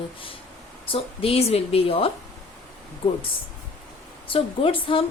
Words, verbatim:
So these will be your goods. So goods हम